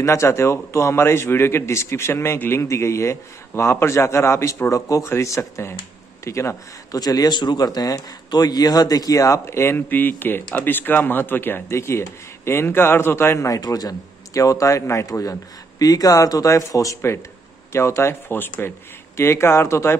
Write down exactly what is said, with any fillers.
खरीदना चाहते हो तो हमारे इस वीडियो के डिस्क्रिप्शन में एक लिंक दी गई है, वहां पर जाकर आप इस प्रोडक्ट को खरीद सकते हैं। ठीक है ना, तो चलिए शुरू करते हैं। तो यह देखिए आप एन पी के, अब इसका महत्व क्या है देखिए। एन का अर्थ होता है नाइट्रोजन, क्या होता है नाइट्रोजन। पी का अर्थ होता है फॉस्फेट, क्या होता है फॉस्फेट। के का अर्थ होता है